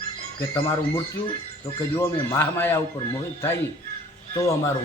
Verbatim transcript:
કે તમારું મૃત્યુ, તો કે જો અમે મહામાયા ઉપર મોહિત થાય તો અમારું